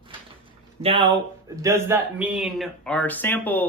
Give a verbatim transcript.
Now, does that mean our sample